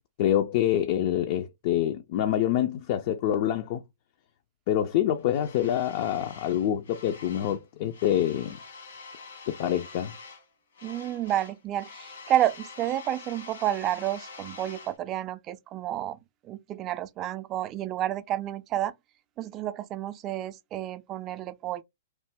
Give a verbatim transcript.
Creo que el, este, la mayormente se hace de color blanco, pero sí lo puedes hacer a- a- al gusto que tú mejor este, te parezca. Mm, vale, genial. Claro, se debe parecer un poco al arroz con pollo ecuatoriano, que es como que tiene arroz blanco y en lugar de carne mechada, nosotros lo que hacemos es eh, ponerle pollo.